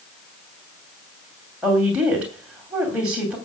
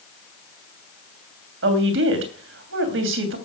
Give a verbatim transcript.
Oh, he did? Or at least he thought